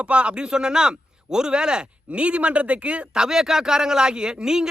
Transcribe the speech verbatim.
அப்படின்னு சொன்னா ஒருவேளை நீதிமன்றத்துக்கு தவேகாக்காரங்களாகிய நீங்க